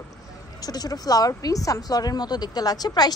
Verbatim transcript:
ছোট ছোট flower print সানফ্লাওয়ারের মতো দেখতে লাগছে। প্রাইস